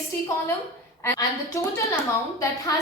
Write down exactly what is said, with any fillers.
G S T column, and the total amount that has